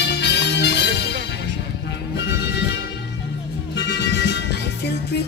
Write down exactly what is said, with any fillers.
I feel pretty